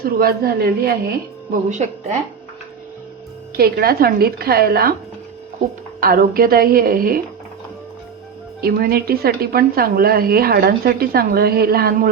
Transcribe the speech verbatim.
सुरुवात झालेली आहे, बघू शकताय। खेकडा थंडीत खायला खूप आरोग्यदायी आहे, इम्युनिटीसाठी पण चांगलं आहे, हाडांसाठी चांगलं आहे, लहान